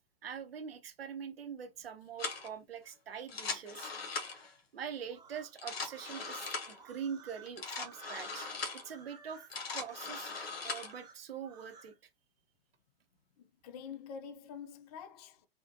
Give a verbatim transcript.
I've been experimenting with some more complex Thai dishes. My latest obsession is green curry from scratch. It's a bit of process, uh, but so worth it. Green curry from scratch?